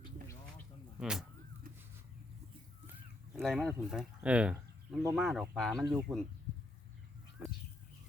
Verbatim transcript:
อะไรมันฝุ่นไปเออมันบ่มาดอกปลามันอยู่ฝุ่น